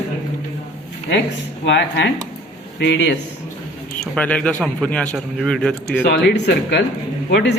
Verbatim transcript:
X Y and radius. सो पहिले एकदा संपून घ्या सर, म्हणजे video clear. Solid circle, what is